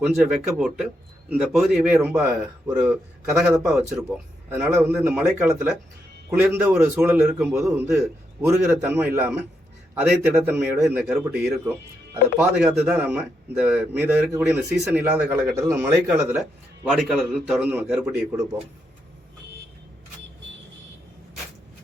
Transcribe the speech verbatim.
கொஞ்சம் வெக்க போட்டு இந்த பகுதியவே ரொம்ப ஒரு கதகதப்பாக வச்சுருப்போம். அதனால் வந்து இந்த மழைக்காலத்தில் குளிர்ந்த ஒரு சூழல் இருக்கும்போது வந்து உருகிற தன்மை இல்லாமல் அதே திடத்தன்மையோடு இந்த கருப்பட்டி இருக்கும். அதை பாதுகாத்து தான் நம்ம இந்த மீத இருக்கக்கூடிய இந்த சீசன் இல்லாத காலகட்டத்தில் இந்த மழைக்காலத்தில் வாடிக்கையாளர்களுக்கு தொடர்ந்து நம்ம கருப்பட்டியை கொடுப்போம்.